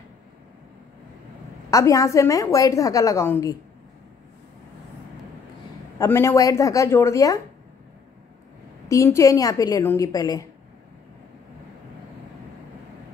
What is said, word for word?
अब यहाँ से मैं वाइट धागा लगाऊंगी। अब मैंने वाइट धागा जोड़ दिया, तीन चेन यहाँ पे ले लूंगी पहले।